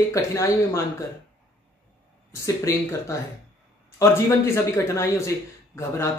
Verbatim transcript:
एक कठिनाई में मानकर उससे प्रेम करता है और जीवन की सभी कठिनाइयों से घबराता